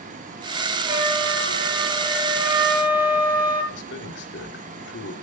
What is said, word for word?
Stirring, stirring. Cool.